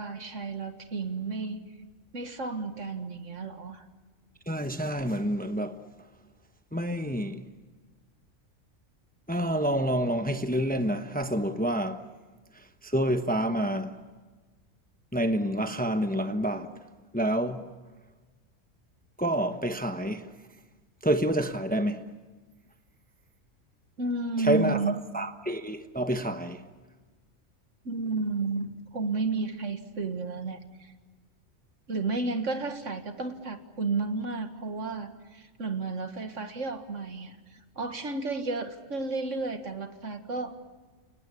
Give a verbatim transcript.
ใช้แล้วทิ้งไม่ไม่ซ่อมกันอย่างเงี้ยเหรอใช่ใช่เหมือนเหมือนแบบไม่อ่าลองลองลองให้คิดเล่นๆนะถ้าสมมติว่าซื้อไฟฟ้ามาในหนึ่งราคาหนึ่งล้านบาทแล้วก็ไปขายเธอคิดว่าจะขายได้ไหมอืใช้มาสักมสามปีเราไปขายอืมคงไม่มีใครซื้อแล้วแหละหรือไม่งั้นก็ถ้าขายก็ต้องขาดทุนมากๆเพราะว่าเหมือนเหมือนรถไฟฟ้าที่ออกใหม่อ่ะออปชันก็เยอะขึ้นเรื่อยๆแต่ราคาก็